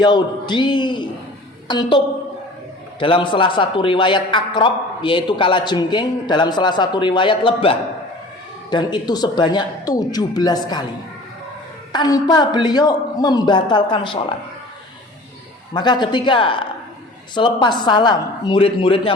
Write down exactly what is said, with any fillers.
Beliau dientuk dalam salah satu riwayat akrab, yaitu kalajengking, dalam salah satu riwayat lebah, dan itu sebanyak tujuh belas kali tanpa beliau membatalkan sholat. Maka ketika selepas salam murid-muridnya